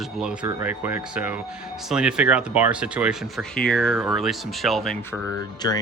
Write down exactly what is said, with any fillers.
just blow through it right quick. So still need to figure out the bar situation for here, or at least some shelving for drain.